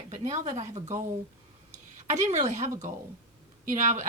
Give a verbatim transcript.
But now that I have a goal, I didn't really have a goal. You know, I,